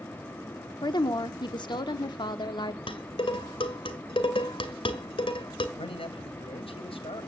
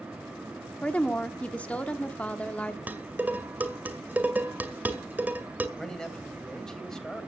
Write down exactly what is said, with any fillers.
Furthermore, he bestowed on her father large. When he left the throne, she was starved.